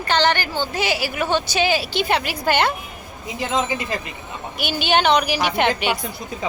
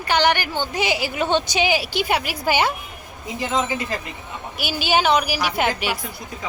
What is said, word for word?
কালারের মধ্যে এগুলো হচ্ছে কি ফ্যাব্রিক্স ভাইয়া? Indian organdie fabric. Indian organdie fabric.